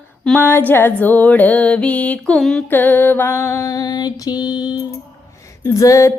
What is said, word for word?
माझ्या जोडवी कुंकवाची. जत